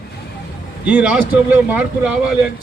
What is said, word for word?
ఈ రాష్ట్రంలో మార్పు రావాలి అంటే